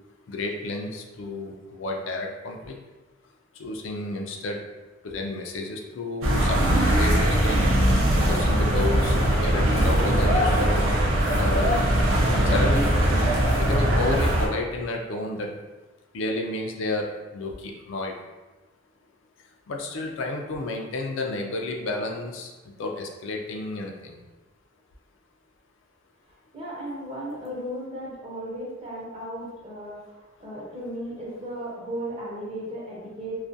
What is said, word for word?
great lengths to avoid direct conflict, choosing instead to send messages through some ways explain closing the doors even louder than usual. And suddenly becoming overly polite in a tone that clearly means they are low key annoyed, but still trying to maintain the neighborly balance without escalating anything. Yeah, and one uh, rule that always stand out uh, uh, to me is the whole elevator etiquette